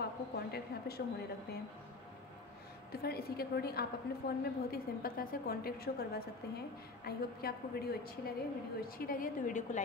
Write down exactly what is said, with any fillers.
आपको कॉन्टैक्ट यहाँ पे शो होने लगते हैं। तो फ्रेंड इसी के अकॉर्डिंग आप अपने फ़ोन में बहुत ही सिंपल तरह से कॉन्टैक्ट शो करवा सकते हैं। आई होप कि आपको वीडियो अच्छी लगे वीडियो अच्छी लगे तो वीडियो को लाइक